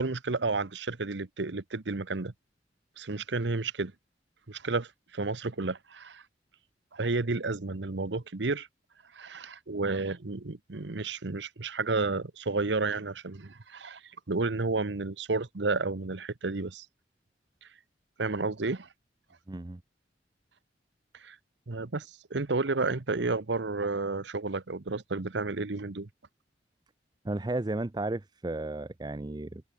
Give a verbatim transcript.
المشكلة أو عند الشركة دي اللي بت... اللي بتدي المكان ده. بس المشكلة إن هي مش كده، المشكلة في في مصر كلها. فهي دي الأزمة، إن الموضوع كبير ومش مش مش حاجة صغيرة يعني عشان نقول إن هو من السورس ده أو من الحتة دي بس. فاهم أنا قصدي إيه؟ مم. آه، بس أنت قول لي بقى، أنت إيه أخبار آه، شغلك أو دراستك؟ بتعمل إيه اليومين دول؟ أنا الحقيقة زي ما أنت عارف، آه، يعني